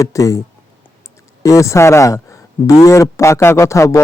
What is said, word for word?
এছাড়া বিয়ের পাকা কথা